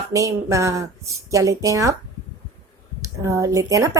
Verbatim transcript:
आपने क्या लेते हैं, आप आ, लेते हैं ना